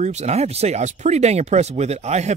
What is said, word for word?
groups, and I have to say I was pretty dang impressed with it. I have